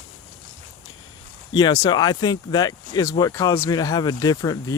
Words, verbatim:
You know, so I think that is what caused me to have a different view